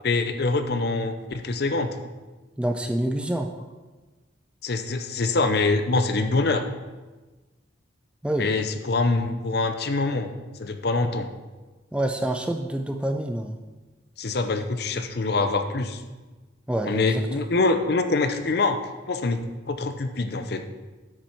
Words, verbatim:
et heureux pendant quelques secondes. Donc c'est une illusion. C'est c'est- c'est ça, mais bon, c'est du bonheur. Oui. Mais c'est pour un, pour un petit moment, ça dure pas longtemps. Ouais, c'est un shot de dopamine. Ouais, C'est ça, bah, du coup, tu cherches toujours à avoir plus. ouais, On est, exactement. nous, nous, comme être humain, je pense qu'on est trop trop cupide, en fait.